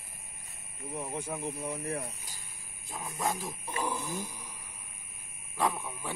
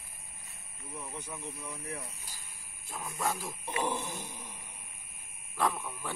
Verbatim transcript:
Coba kau sanggup melawan dia. Jangan bantu. Oh. Hmm? Kenapa kamu bantu?